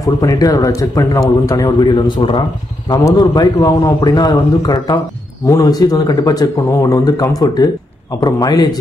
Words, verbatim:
Full பண்ணிவிட்டு அதோட check பண்ணிட்டு நான் உங்களுக்கு வந்து தனியாக ஒரு வீடியோவில் வந்து சொல்கிறேன். நம்ம வந்து ஒரு பைக் வாங்கணும் அப்படின்னா அது வந்து கரெக்டாக மூணு விஷயத்தை வந்து கண்டிப்பாக செக் பண்ணுவோம். ஒன்று வந்து கம்ஃபர்ட்டு, அப்புறம் மைலேஜ்,